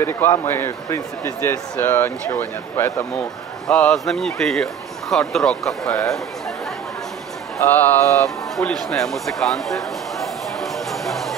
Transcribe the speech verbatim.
Рекламы, в принципе, здесь э, ничего нет, поэтому э, знаменитый Hard Rock кафе, э, уличные музыканты.